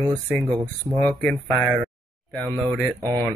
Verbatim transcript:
New single Smoke and Fire. Download it on